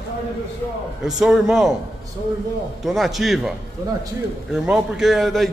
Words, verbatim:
Boa tarde, pessoal. Eu sou o irmão. Sou o irmão. Tô na ativa. Tô na ativa. Irmão porque é da igreja.